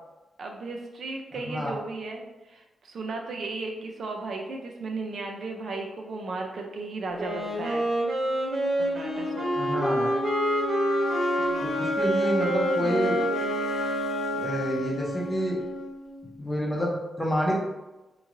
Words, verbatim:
अब हिस्ट्री कहिए जो हाँ। भी है, सुना तो यही है कि सौ भाई थे जिसमें निन्यानवे भाई को वो मार करके ही राजा बनता है सम्राट अशोक। हाँ, तो उसके लिए मतलब कोई अ, ये जैसे कि कोई मतलब प्रमाणित